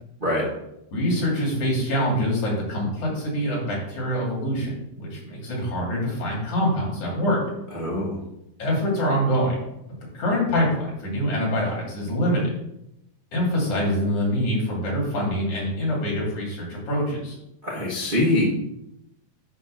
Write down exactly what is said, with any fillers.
Right. Researchers face challenges like the complexity of bacterial evolution, which makes it harder to find compounds that work. Efforts are ongoing, but the current pipeline for new antibiotics is limited, emphasizing the need for better funding and innovative research approaches. I see.